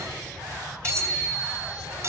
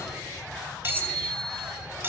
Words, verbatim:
(no speech)